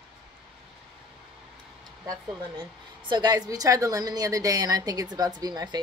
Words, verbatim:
That's the lemon. So guys, we tried the lemon the other day and I think it's about to be my favorite.